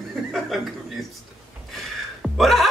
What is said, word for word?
I'm confused. What happened?